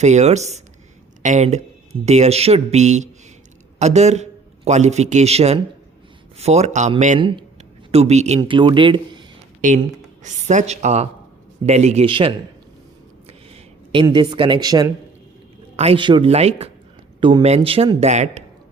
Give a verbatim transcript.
fairs, and there should be other qualification for a man to be included in such a delegation. In this connection, I should like to mention that